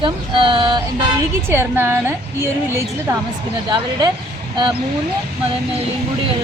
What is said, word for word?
എന്താ ഇഴുകി ചേർന്നാണ് ഈ ഒരു വില്ലേജിൽ താമസിക്കുന്നത്. അവരുടെ മൂന്ന് മതമേഖലയും കൂടിയുള്ള